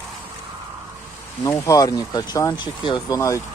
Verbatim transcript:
Ну гарні качанчики, ось до навіть